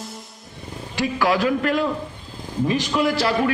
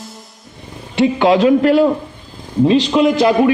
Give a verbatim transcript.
ঠিক কজন পেল? মিস কলে চাকুরি